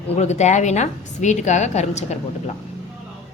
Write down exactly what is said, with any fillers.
உங்களுக்கு தேவைன்னா ஸ்வீட்டுக்காக கரும்பு சக்கரை போட்டுக்கலாம்.